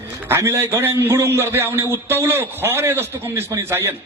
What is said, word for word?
हामीलाई गड्याङ गुडुङ गर्दै आउने उत्तौलो खरे जस्तो कम्युनिस्ट पनि चाहिएन।